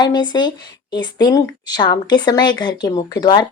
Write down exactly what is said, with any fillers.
में से इस दिन शाम के समय घर के मुख्य द्वार